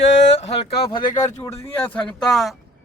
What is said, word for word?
ਹਲਕਾ ਫਤਿਹਗੜ੍ਹ ਚੂੜ ਦੀਆਂ ਸੰਗਤਾਂ